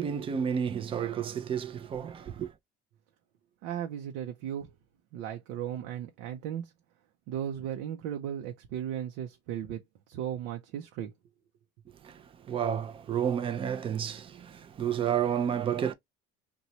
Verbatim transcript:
Been to many historical cities before. I have visited a few, like Rome and Athens. Those were incredible experiences filled with so much history. Wow, Rome and Athens. Those are on my bucket.